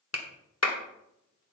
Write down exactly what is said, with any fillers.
(no speech)